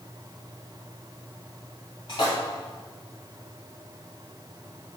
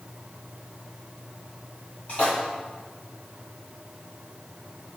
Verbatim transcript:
(no speech)